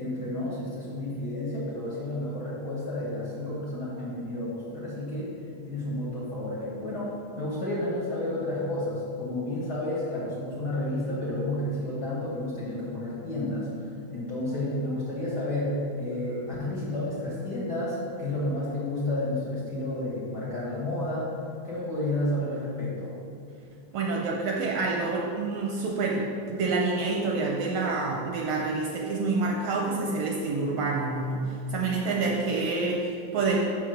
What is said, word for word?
Entre nos, esta es una infidencia, pero ha sido la mejor respuesta de las cinco personas que han venido a postular, así que tienes un punto a favor ahí. Bueno, me gustaría también saber otras cosas. Como bien sabes, claro, somos una revista, pero hemos crecido tanto que hemos tenido que poner tiendas. Entonces, me gustaría saber, eh, ¿has visitado nuestras tiendas? ¿Qué es lo que más te gusta de nuestro estilo de marcar la moda? ¿Qué me podrías hablar al respecto? Bueno, yo creo que algo mm, súper de la línea editorial de la, de la revista que es muy marcado, pues es el estilo urbano, ¿no? O sea, también entender que poder